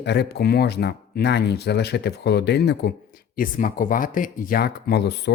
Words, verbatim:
Рибку можна на ніч залишити в холодильнику і смакувати як малосольну